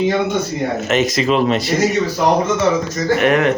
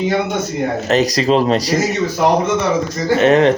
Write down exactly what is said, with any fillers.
Yanındasın yani. Eksik olma için. Dediğin gibi sahurda da aradık seni. Evet.